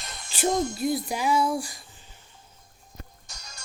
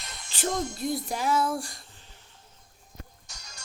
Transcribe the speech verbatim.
Çok güzel.